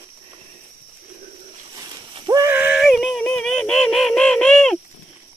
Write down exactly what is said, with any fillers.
ว้ายนี่นี่นี่นี่นี่นี่